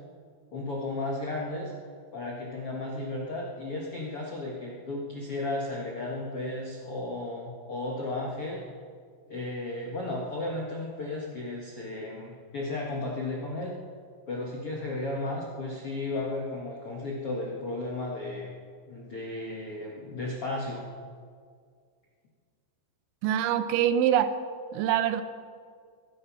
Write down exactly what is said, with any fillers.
un poco más grandes para que tenga más libertad. Y es que en caso de que tú quisieras agregar un pez o, o otro ángel, eh, bueno, obviamente un pez que se, que sea compatible con él, pero si quieres agregar más, pues sí va a haber como el conflicto del problema de, de, de espacio. Ah, ok, mira, la verdad.